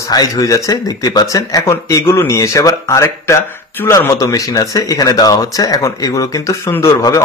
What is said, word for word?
Size হয়ে যাচ্ছে দেখতে পাচ্ছেন। এখন এগুলো নিয়ে এসে আবার আরেকটা চুলার মতো মেশিন আছে এখানে দেওয়া হচ্ছে। এখন এগুলো কিন্তু সুন্দরভাবে